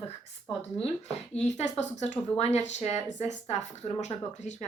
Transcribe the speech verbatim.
spodni i w ten sposób zaczął wyłaniać się zestaw, który można by określić